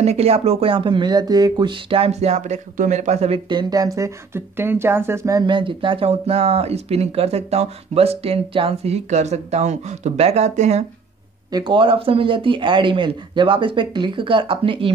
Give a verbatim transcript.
करने के लिए आप लोगों को यहाँ पे मिल जाती है कुछ टाइम्स। यहाँ पे देख सकते हो मेरे पास अभी टेन टाइम्स है, तो टेन चांसेस में मैं जितना चाहूँ उतना स्पिनिंग कर सकता हूँ, बस टेन चांस ही कर सकता हूँ। तो बैक आते हैं, एक और ऑप्शन मिल जाती है ऐड ईमेल। जब आप इस पर क्लिक कर अपने